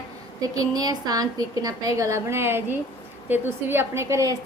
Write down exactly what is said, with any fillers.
ਤੇ ਕਿੰਨੇ ਆਸਾਨ ਤਰੀਕੇ ਨਾਲ ਆਪਾਂ ਇਹ ਗਲਾ ਬਣਾਇਆ ਜੀ। ਤੇ ਤੁਸੀਂ ਵੀ ਆਪਣੇ ਘਰੇ